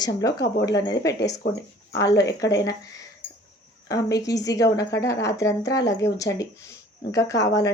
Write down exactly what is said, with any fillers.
విషయంలో కబోర్డ్లు అనేది పెట్టేసుకోండి. హాల్లో ఎక్కడైనా మీకు ఈజీగా ఉన్న కాడ రాత్రి అంతా అలాగే ఉంచండి. ఇంకా కావాలంటే